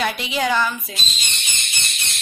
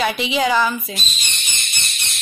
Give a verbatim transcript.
काटेगी आराम से।